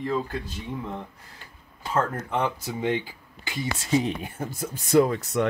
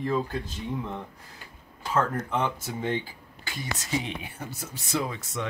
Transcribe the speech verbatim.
Hideo Kojima partnered up to make P T. I'm so, I'm so excited.